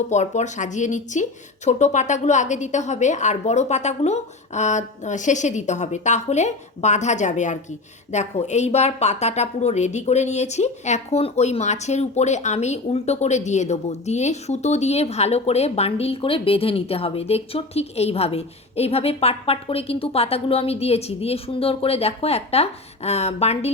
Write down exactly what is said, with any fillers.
পরপর সাজিয়ে নিচ্ছি। ছোট পাতাগুলো আগে দিতে হবে আর বড় পাতাগুলো শেষে দিতে হবে, তাহলে বাঁধা যাবে আর কি। দেখো এইবার পাতাটা পুরো রেডি করে নিয়েছি। এখন ওই মাছের উপরে আমি উল্টো করে দিয়ে দেবো, দিয়ে সুতো দিয়ে ভালো করে বান্ডিল করে বেঁধে নিতে হবে। দেখছো ঠিক এইভাবে এইভাবে পাট পাট করে কিন্তু পাতাগুলো আমি দিয়েছি, দিয়ে সুন্দর করে দেখো একটা বান্ডিল